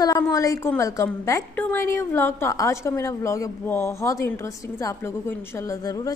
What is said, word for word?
अस्सलामुअलैकुम, welcome back to my new vlog. तो आज का मेरा व्लॉग है बहुत ही इंटरेस्टिंग से, आप लोगों को इंशाल्लाह ज़रूर